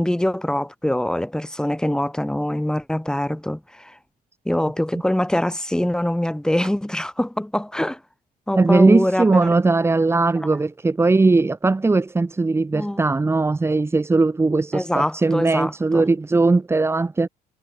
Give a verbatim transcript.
Invidio proprio le persone che nuotano in mare aperto. Io più che col materassino non mi addentro, È ho paura bellissimo per... nuotare al largo perché poi, a parte quel senso di libertà, Mm. no? Sei, sei solo tu, questo spazio Esatto, immenso, esatto. l'orizzonte davanti a